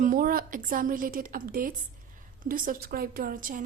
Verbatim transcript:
For more exam related updates, do subscribe to our channel.